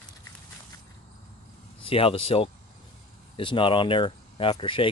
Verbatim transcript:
See how the silk is not on there after shaking?